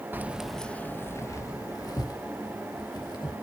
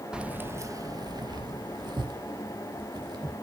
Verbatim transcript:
(no speech)